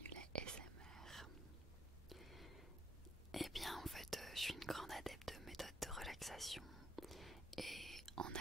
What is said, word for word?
les S M R. Eh bien en fait je suis une grande adepte de méthodes de relaxation et en